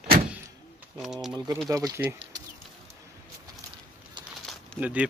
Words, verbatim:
So, malgaro dapat ki na deep